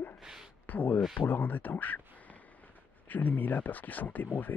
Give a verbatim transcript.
pour, pour le rendre étanche. Je l'ai mis là parce qu'il sentait mauvais.